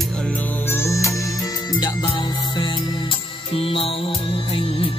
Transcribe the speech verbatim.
lối đã bao phen máu anh